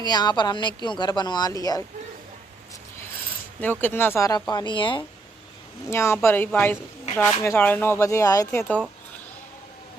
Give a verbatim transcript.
यहाँ पर हमने क्यों घर बनवा लिया। देखो कितना सारा पानी है यहाँ पर। ही बाईस रात में साढ़े नौ बजे आए थे तो